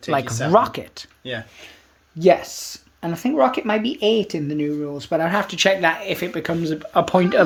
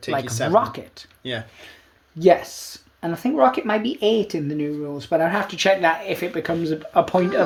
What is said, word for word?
Take like Rocket. Yeah. Yes. And I think Rocket might be eight in the new rules, but I'll have to check that if it becomes a, a point of